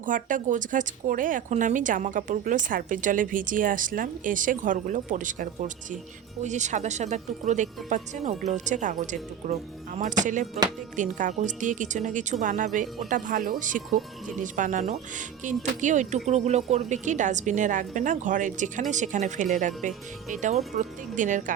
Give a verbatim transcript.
ঘরটা গোছগাছ করে এখন আমি জামা কাপড়গুলো সার্ফের জলে ভিজিয়ে আসলাম, এসে ঘরগুলো পরিষ্কার করছি। ওই যে সাদা সাদা টুকরো দেখতে পাচ্ছেন, ওগুলো হচ্ছে কাগজের টুকরো। আমার ছেলে প্রত্যেক দিন কাগজ দিয়ে কিছু না কিছু বানাবে, ওটা ভালো, শিখুক জিনিস বানানো, কিন্তু কি ওই টুকরোগুলো করবে কি ডাস্টবিনে রাখবে না, ঘরের যেখানে সেখানে ফেলে রাখবে। এটা ওর প্রত্যেক দিনের কাজ।